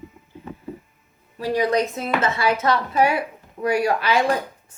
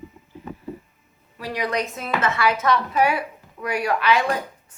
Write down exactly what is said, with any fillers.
when you're lacing the high top part, where your eyelets